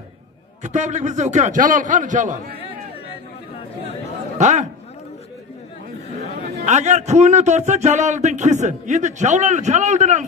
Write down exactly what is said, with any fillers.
خطاب لك بالزوكان جلال خان جلال ها اگر کوینه دورsa Jaloliddin kesin. Endi Jaloliddin ham